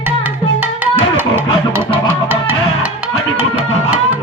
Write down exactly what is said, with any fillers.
Yo no puedo caso por trabajo, ¿por qué? A mi puto trabajo.